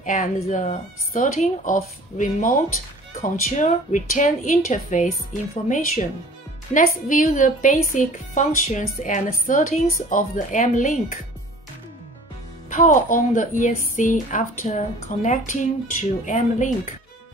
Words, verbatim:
and the sorting of remote control return interface information. Let's view the basic functions and settings of the M-Link. Power on the E S C after connecting to M-Link.